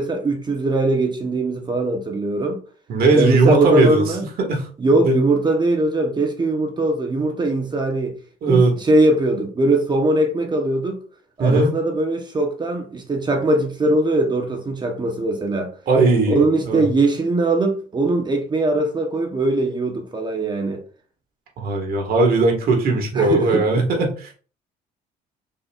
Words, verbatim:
mesela üç yüz lirayla geçindiğimizi falan hatırlıyorum. Ne Ee, mesela o yumurta mı zamanlar yediniz? yok, Ne- yumurta değil hocam. Keşke yumurta olsa. Yumurta insani. Biz Evet. şey yapıyorduk. Böyle somon ekmek alıyorduk. Hı hı. Arasına da böyle şoktan işte çakma cipsler oluyor ya, Doritos'un çakması mesela. Ay. Onun işte Evet. yeşilini alıp onun ekmeği arasına koyup öyle yiyorduk falan yani. Ay ya harbiden kötüymüş bu arada yani.